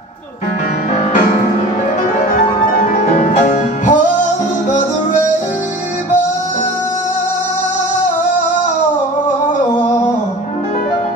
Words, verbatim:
(no speech)